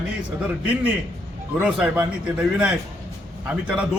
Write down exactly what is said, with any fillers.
आणि सदर डीननी गुरव साहेबांनी ते नवीन आहेत, आम्ही त्यांना